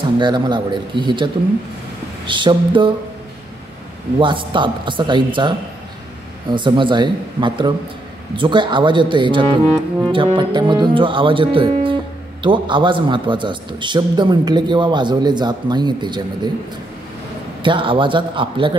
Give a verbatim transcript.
सांगायला मला आवडेल की ह्याच्यातून शब्द वाचतात असं काहींचा समज आहे, मात्र जो काही आवाज येतो आहे ह्याच्यातून, ज्या पट्ट्यामधून जो आवाज येतो आहे तो आवाज महत्त्वाचा असतो. शब्द म्हटले किंवा वाजवले जात नाही आहे त्याच्यामध्ये, त्या आवाजात आपल्याकडे